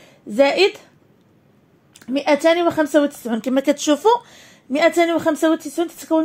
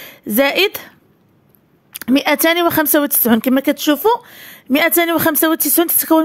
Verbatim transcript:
زائد مئتان وخمسة وتسعون. كما كتشوفوا مئتان وخمسة وتسعون تتكون